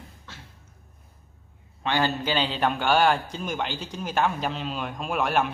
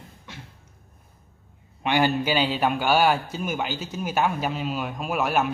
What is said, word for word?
Ngoại hình cây này thì tầm cỡ chín mươi bảy tới chín mươi tám phần trăm nha mọi người, không có lỗi lầm.